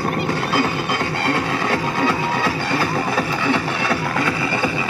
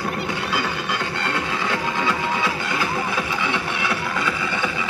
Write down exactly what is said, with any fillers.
(no speech)